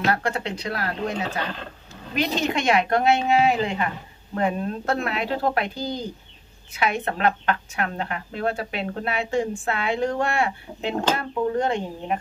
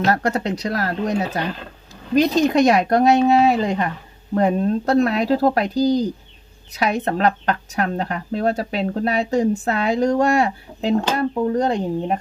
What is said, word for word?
แล้วก็จะเป็นเชื้อราด้วยนะจ๊ะวิธีขยายก็ง่ายๆเลยค่ะเหมือนต้นไม้ทั่วๆไปที่ใช้สำหรับปักชำนะคะไม่ว่าจะเป็นคุณนายตื่นสายหรือว่าเป็นก้ามปูหรืออะไรอย่างนี้นะคะ